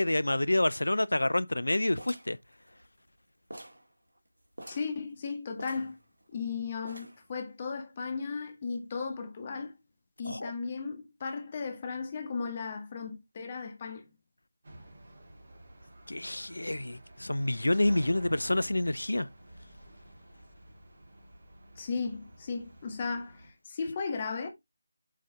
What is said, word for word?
de Madrid a Barcelona te agarró entre medio y fuiste. Sí, sí, total. Y um, fue todo España y todo Portugal y también parte de Francia como la frontera de España. ¡Qué heavy! Son millones y millones de personas sin energía. Sí, sí. O sea, sí fue grave,